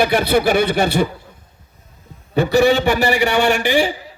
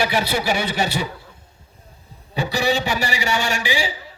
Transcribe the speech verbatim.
ఖర్చు ఒక రోజు ఖర్చు ఒక్క రోజు పందానికి రావాలంటే